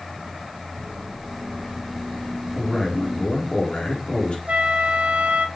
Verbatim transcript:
All right, my boy. All right. Always.